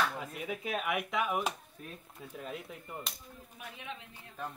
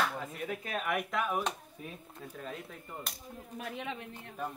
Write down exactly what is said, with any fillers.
Así es de que ahí está, oh, sí, entregadito y todo. María la bendiga.